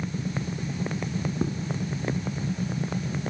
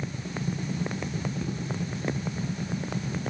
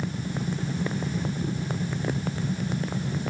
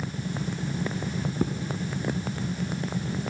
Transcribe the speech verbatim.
(no speech)